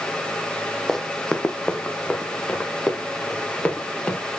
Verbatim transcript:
(no speech)